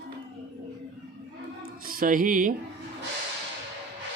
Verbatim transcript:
सही